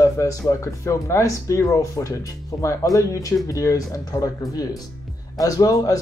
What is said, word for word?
surface where I could film nice B-roll footage for my other YouTube videos and product reviews, as well as